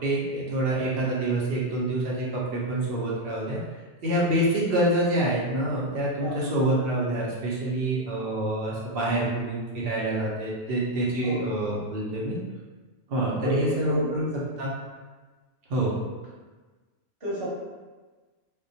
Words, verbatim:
कपडे थोडा एखादा दिवस एक दोन दिवसाचे कपडे पण सोबत राहू द्या. तर ह्या बेसिक गरजा ज्या आहेत ना, त्या तुमच्या हां. सोबत राहू द्या. स्पेशली अ, असं बाहेर तुम्ही फिरायला जाताय ते त्याची हो. अ, बोलतोय मी. हां, तर हे बरोबर, सर्व बरोबर. करू शकता. हो. तर सम